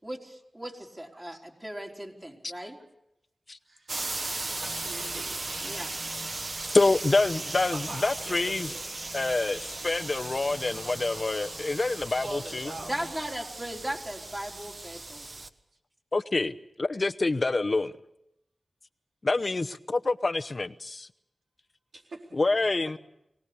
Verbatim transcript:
which which is a, a parenting thing, right? Yeah. So does does that phrase uh, spare the rod and whatever? Is that in the Bible too? That's not a phrase. That's a Bible verse. Okay, let's just take that alone. That means corporal punishment, wherein